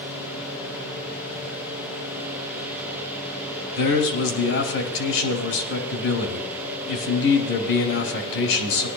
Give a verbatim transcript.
Theirs was the affectation of respectability, if indeed there be an affectation so